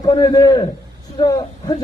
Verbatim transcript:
이번에 대해 수사 한